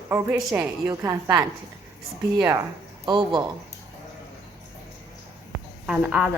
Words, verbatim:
operation you can find sphere, oval, and other.